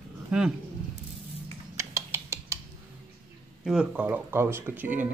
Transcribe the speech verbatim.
Hmm. Yuh, kalau kau sekecil ini.